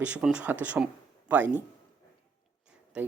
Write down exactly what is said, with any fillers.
বেশিক্ষণ হাতে পাইনি, তাই